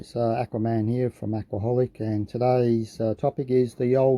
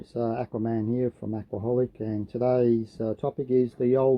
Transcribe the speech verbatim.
It's uh, Aquaman here from Aquaholic, and today's uh, topic is the old